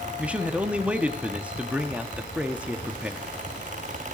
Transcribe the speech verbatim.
Michaud had only waited for this to bring out the phrase he had prepared.